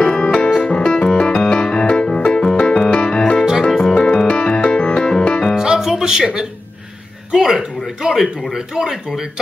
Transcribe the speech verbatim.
Time for my shepherd. Got it, got it, got it, got it, got it, got it.